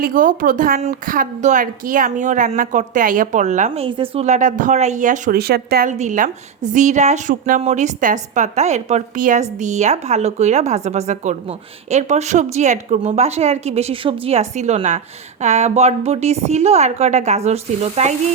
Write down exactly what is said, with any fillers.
গো প্রধান খাদ্য আর কি আমিও রান্না করতে আইয়া পড়লাম। এই যে চুলাটা ধরাইয়া সরিষার তেল দিলাম, জিরা, শুকনা মরিচ, তেজপাতা, এরপর পেঁয়াজ দিয়া ভালো কইরা ভাজা ভাজা করবো। এরপর সবজি অ্যাড করবো। বাসায় আর কি বেশি সবজি আসিল না, বটবটি ছিল আর কয়টা গাজর ছিল, তাই দিয়ে